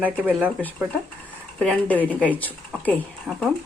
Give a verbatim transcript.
ഉണ്ടാക്കി എല്ലാവർക്കും ഇഷ്ടപ്പെട്ട് രണ്ടുപേരും കഴിച്ചു. ഓക്കെ, അപ്പം